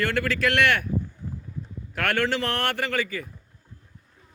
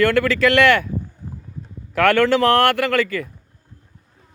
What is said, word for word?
കൈകൊണ്ട് പിടിക്കല്ലേ, കാലുകൊണ്ട് മാത്രം കളിക്ക്.